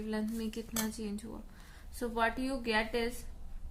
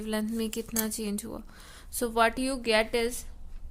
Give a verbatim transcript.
Wavelength में कितना change हुआ. So what you get is